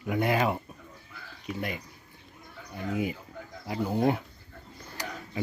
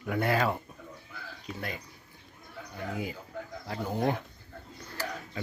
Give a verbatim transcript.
แล้วแล้วกินได้อันนี้ปลาหนู